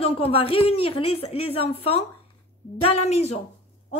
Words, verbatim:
Donc, on va réunir les, les enfants dans la maison. On